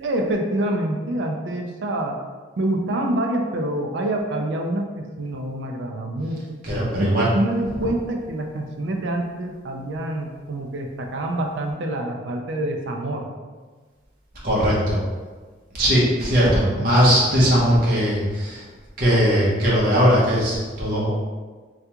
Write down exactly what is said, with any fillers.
Eh, efectivamente, antes, o sea, me gustaban varias, pero vaya, había unas que sí no me agradaban mucho. Pero, pero Y igual, sí me di cuenta que las canciones de antes habían, como que destacaban bastante la, la parte de desamor. correcto. Sí, cierto. Más desamor que, que, que lo de ahora, que es todo